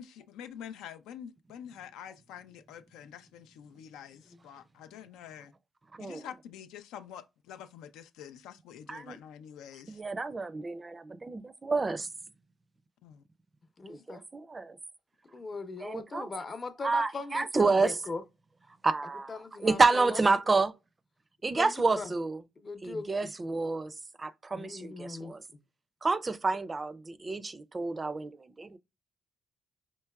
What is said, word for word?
she, maybe when her when when her eyes finally open, that's when she'll realize. But I don't know. You just have to be just somewhat love her from a distance. That's what you're doing right now, anyways. Yeah, that's what I'm doing right now. But then it gets worse. Oh. It gets worse. Don't worry. I'm gonna talk about. I'm gonna talk about. It gets worse. Ah, Italo Timako. It gets worse, so it gets worse. I promise you, it gets worse. Come to find out, the age he told her when they were dating.